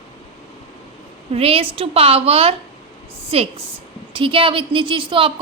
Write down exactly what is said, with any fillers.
Raise to power six. ठीक है, अब इतनी चीज़ तो आपको